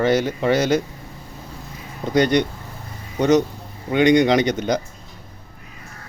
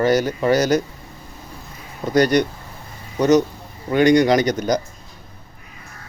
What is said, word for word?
പഴയൽ പഴയൽ പ്രത്യേകിച്ച് ഒരു റീഡിങ്ങും കാണിക്കത്തില്ല.